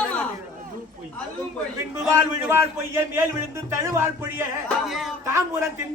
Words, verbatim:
பின்புவால் விழுவால் பொய்ய மேல் விழுந்து தழுவால் பொழிய தாம்பூரம்